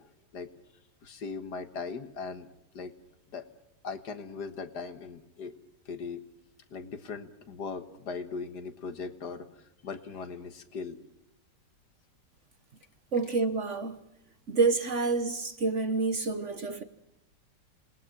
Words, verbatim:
like to save my time, and like that I can invest that time in a very like different work by doing any project or working on any skill. Okay, wow. This has given me so much of